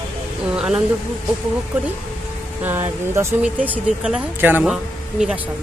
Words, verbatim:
আনন্দ উপভোগ করি। আর দশমীতে সিঁদুর খেলা হয়। মীরা